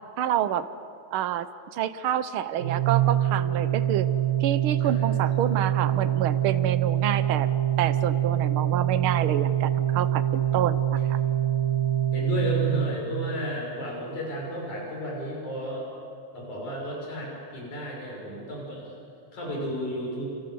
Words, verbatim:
ถ้าเราแบบ อ่า ใช้ข้าวแฉะ อะไรเงี้ย ก็ ก็พังเลย ก็คือที่ ที่คุณพงศักดิ์พูดมาค่ะ เหมือน เหมือนเป็นเมนูง่าย แต่ แต่ส่วนตัวหน่อยมองว่าไม่ง่ายเลย อย่างการทำข้าวผัดเป็นต้นน่ะค่ะ เห็นด้วยกับคุณหน่อย เพราะว่ากว่าผมจะทำข้าวผัดทุกวันนี้ พอ ต้องบอกว่ารสชาติกินได้เนี่ย ผมต้อง ป เข้าไปดูยูทูบ